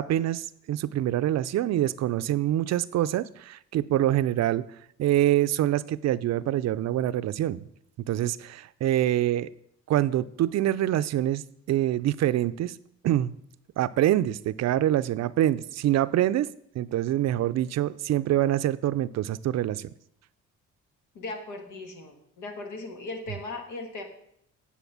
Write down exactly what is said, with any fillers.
apenas en su primera relación y desconoce muchas cosas que por lo general eh, son las que te ayudan para llevar una buena relación. Entonces, eh, cuando tú tienes relaciones eh, diferentes, aprendes, de cada relación aprendes. Si no aprendes, entonces, mejor dicho, siempre van a ser tormentosas tus relaciones. De acuerdísimo, de acuerdísimo. Y el tema, y el tema